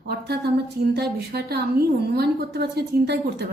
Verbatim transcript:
অর্থাৎ আমরা চিন্তার বিষয়টা আমি অনুমান করতে পারছি না, চিন্তাই করতে পারছি